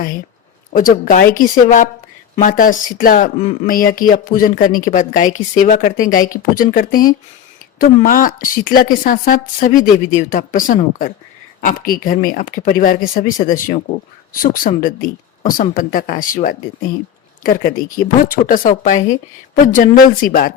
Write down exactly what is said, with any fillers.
है। और जब गाय की सेवा आप माता शीतला मैया की आप पूजन करने के बाद गाय की सेवा करते हैं, गाय की पूजन करते हैं, तो माँ शीतला के साथ साथ सभी देवी देवता प्रसन्न होकर आपके घर में आपके परिवार के सभी सदस्यों को सुख समृद्धि और संपन्नता का आशीर्वाद देते हैं। कर कर देखिए, बहुत छोटा सा उपाय है, बहुत जनरल सी बात